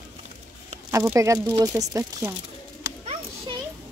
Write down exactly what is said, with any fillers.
Aí vou pegar duas desse daqui, ó.